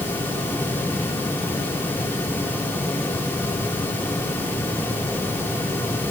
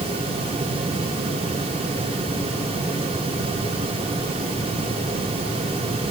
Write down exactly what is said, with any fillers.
(no speech)